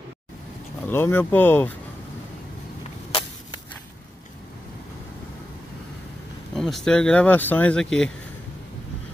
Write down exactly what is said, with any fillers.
Alô, meu povo. Vamos ter gravações aqui.